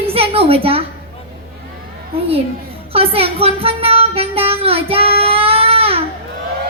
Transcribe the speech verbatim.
เสียงหนูไหมจ๊ะได้ยินขอเสียงคนข้างนอกดังๆหน่อยจ้า